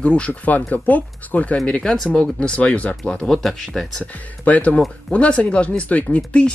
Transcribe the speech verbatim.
игрушек Funko Pop, сколько американцы могут на свою зарплату. Вот так считается. Поэтому у нас они должны стоить не тысячи,